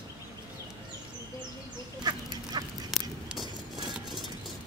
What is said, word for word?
(no speech)